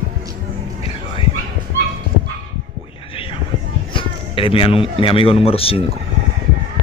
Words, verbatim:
Míralo ahí. William se llama. Él es mi, mi amigo número cinco.